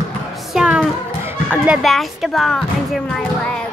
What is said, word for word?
some of the basketball under my leg.